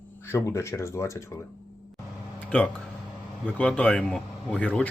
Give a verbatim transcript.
Що буде через двадцять хвилин? Так, викладаємо огірочки.